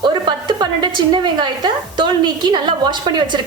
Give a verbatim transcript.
ஒரு பத்து பன்னெண்டு சின்ன வெங்காயத்தை தோல் நீக்கி நல்லா வாஷ் பண்ணி வச்சிருக்கேன்.